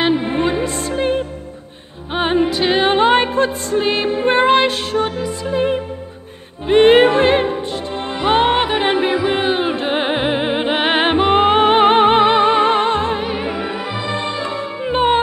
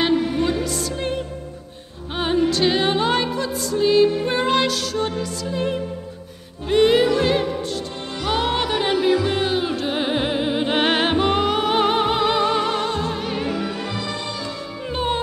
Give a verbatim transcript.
and wouldn't sleep until I could sleep where I shouldn't sleep. Bewitched, bothered and bewildered am I.